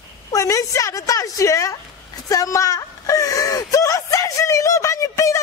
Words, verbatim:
外面下着大雪，咱妈走了三十里路把你背到